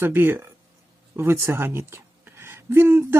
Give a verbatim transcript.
тобі вициганіть. Він